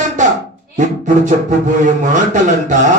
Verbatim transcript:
ఇప్పుడు చెప్పబోయే మాటలంట